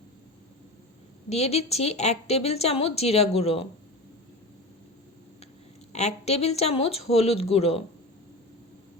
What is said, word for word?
দিয়ে দিচ্ছি এক টেবিল চামচ জিরা গুঁড়ো, এক টেবিল চামচ হলুদ গুঁড়ো,